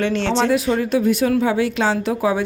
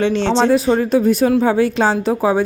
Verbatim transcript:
নিয়েছে। আমাদের শরীর তো ভীষণভাবেই ক্লান্ত, কবে